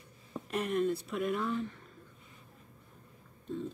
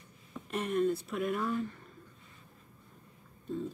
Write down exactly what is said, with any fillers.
And let's put it on.